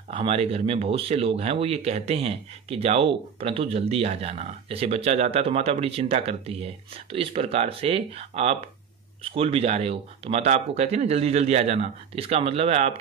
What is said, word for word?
हमारे घर में बहुत से लोग हैं वो ये कहते हैं कि जाओ परंतु जल्दी आ जाना। जैसे बच्चा जाता है तो माता बड़ी चिंता करती है। तो इस प्रकार से आप स्कूल भी जा रहे हो तो माता आपको कहती है ना जल्दी जल्दी आ जाना, तो इसका मतलब है आप